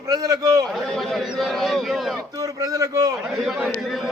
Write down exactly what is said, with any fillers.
ప్రజలకు చిత్తూరు ప్రజలకు